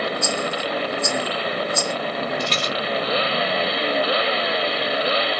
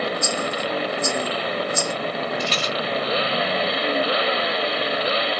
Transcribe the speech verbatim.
(no speech)